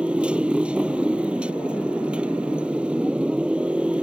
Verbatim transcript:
(no speech)